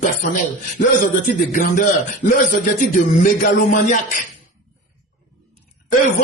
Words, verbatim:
personnels, leurs objectifs de grandeur, leurs objectifs de mégalomaniaque. Eux